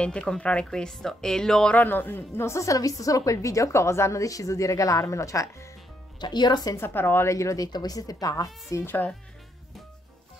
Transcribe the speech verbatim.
comprare questo, e loro non, non so se hanno visto solo quel video o cosa, hanno deciso di regalarmelo, cioè, cioè io ero senza parole, gliel'ho detto, voi siete pazzi, cioè